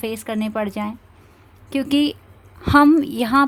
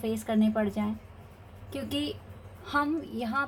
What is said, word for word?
face करने पड़ जाएं, क्योंकि हम यहाँ